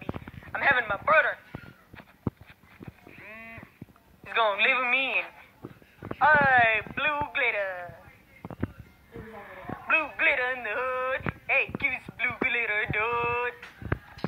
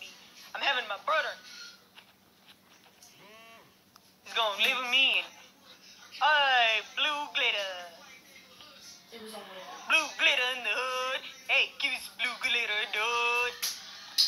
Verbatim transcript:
I'm having my brother. He's gonna live with me and hey, blue glitter. Blue glitter in the hood. Hey, give me some blue glitter in the hood.